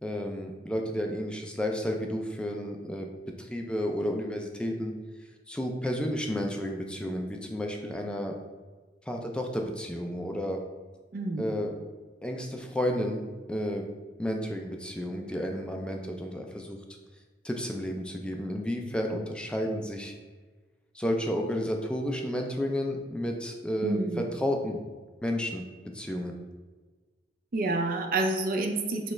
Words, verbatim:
ähm, Leute, die ein ähnliches Lifestyle wie du führen, äh, Betriebe oder Universitäten zu persönlichen Mentoring-Beziehungen, wie zum Beispiel einer Vater-Tochter-Beziehung oder Mhm. äh, engste Freundin äh, Mentoring-Beziehung, die einen mal mentort und versucht, Tipps im Leben zu geben. Inwiefern unterscheiden sich solche organisatorischen Mentoringen mit äh, Mhm. vertrauten Menschenbeziehungen? Ja, also so Institu